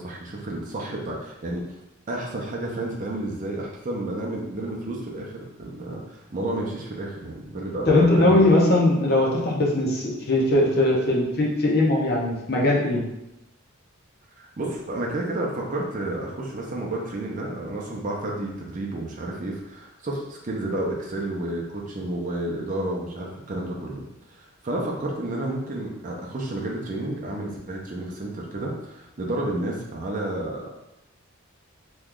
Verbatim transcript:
صح، يشوف الصح بتاع يعني احسن حاجه فعلا تتعمل ازاي، احسن ما نعمل نرمي فلوس في الاخر الموضوع ما يمشيش في الاخر يعني، ده اللي طب انت بقى. ناوي مثلا لو هتفتح بزنس في في في في في, في ايه مو- يعني في مجال ايه؟ بص انا كده كده فكرت اخش مثلا موضوع التريننج ده، انا اصلا بعرف ادي تدريب ومش عارف ايه، سوفت سكيلز بقى واكسل وكوتشنج والاداره ومش عارف الكلام ده كله. فانا فكرت ان انا ممكن اخش مجال التريننج، اعمل زي تريننج سنتر كده ندرب الناس على